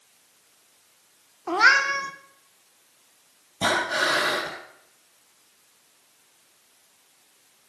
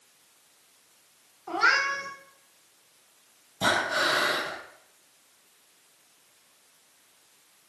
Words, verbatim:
(no speech)